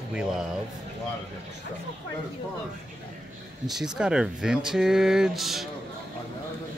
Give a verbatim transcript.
we love. A lot of different stuff. And she's got her vintage